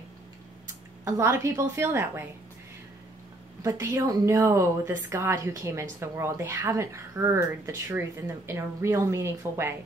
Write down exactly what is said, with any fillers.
A lot of people feel that way. But they don't know this God who came into the world. They haven't heard the truth in, the, in a real meaningful way.